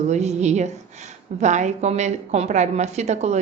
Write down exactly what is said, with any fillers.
vai come comprar uma fita colorida